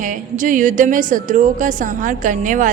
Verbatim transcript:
है जो युद्ध में शत्रुओं का संहार करने वाला